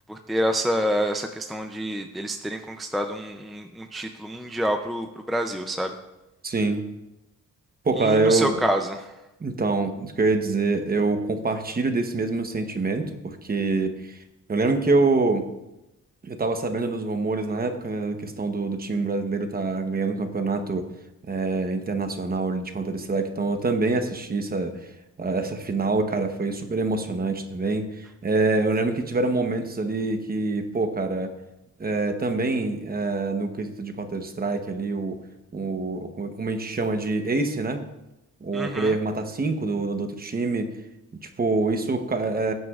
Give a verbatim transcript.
por ter essa, essa questão de eles terem conquistado um, um- um título mundial pro, pro Brasil, sabe? Sim. Pô, E cara, no seu eu. caso? Então, isso que eu ia dizer, eu compartilho desse mesmo sentimento, porque eu lembro que eu. Eu estava sabendo dos rumores na época, né, a questão do, do time brasileiro estar ganhando um campeonato é, internacional de Counter-Strike, então eu também assisti essa, essa final, cara, foi super emocionante também. É, eu lembro que tiveram momentos ali que, pô, cara, é, também é, no quesito de Counter-Strike ali, o, o, como a gente chama de ace, né? O Uhum. player matar cinco do, do outro time, tipo, isso,